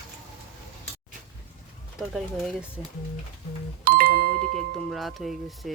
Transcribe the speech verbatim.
তরকারি হয়ে গেছে, আর এখানে ওইদিকে একদম রাত হয়ে গেছে।